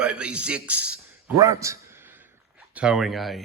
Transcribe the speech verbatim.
five V six grunt towing a